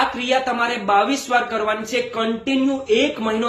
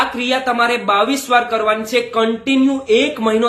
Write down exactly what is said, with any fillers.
આ ક્રિયા તમારે બાવીસ વાર કરવાની છે, કન્ટિન્યુ એક મહિનો